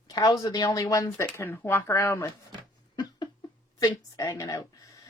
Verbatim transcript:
Cows are the only ones that can walk around with things hanging out.